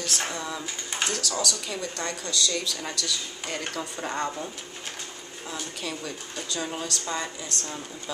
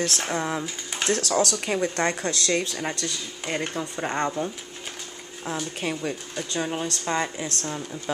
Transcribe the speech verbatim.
This, um, this also came with die cut shapes, and I just added them for the album. Um, it came with a journaling spot and some